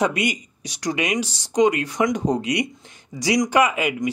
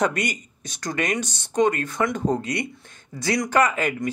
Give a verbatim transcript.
तभी स्टूडेंट्स को रिफंड होगी जिनका एडमिशन